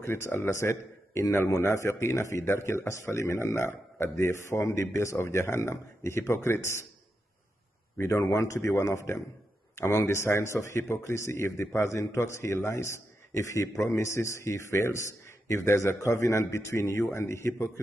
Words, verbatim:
Hypocrites, Allah said, Innal munafiqina fi darkil asfali minan nar. That they form the base of Jahannam. The hypocrites. We don't want to be one of them. Among the signs of hypocrisy, if the person talks, he lies. If he promises, he fails. If there's a covenant between you and the hypocrite,